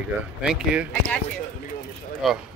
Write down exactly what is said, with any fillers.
There you go. Thank you. I got you. Oh.